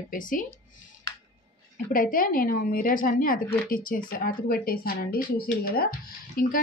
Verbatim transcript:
చెప్పేసి ఇప్పుడైతే నేను మిర్రర్స్ అన్నీ అతుకు పెట్టిచ్చేసా అతుకు పెట్టేసానండి, చూసిరు కదా. ఇంకా